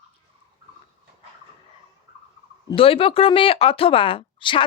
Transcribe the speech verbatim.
দৈবক্রমে অথবা